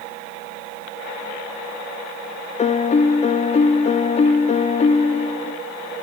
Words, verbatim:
(no speech)